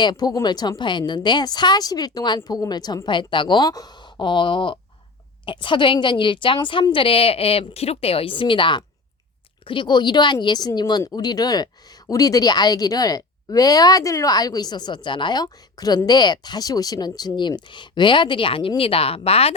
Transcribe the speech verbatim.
복음을 전파했는데 사십 일 동안 복음을 전파했다고 어, 사도행전 일 장 삼 절에 기록되어 있습니다. 그리고 이러한 예수님은 우리를 우리들이 알기를 외아들로 알고 있었었잖아요. 그런데 다시 오시는 주님 외아들이 아닙니다. 마다